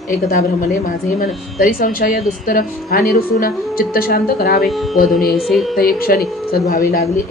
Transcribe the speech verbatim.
एकदा ब्रह्मणे माझे मन तरी संशय दुस्तर हा निरसून चित्त शांत करावे. वधुने ऐसे ते क्षणी सद्भावी लागली.